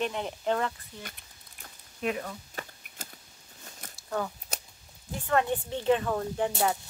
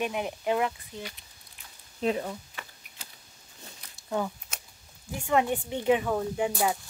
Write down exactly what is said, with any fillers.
Then a rocks here. Here, oh. Oh. This one is bigger hole than that.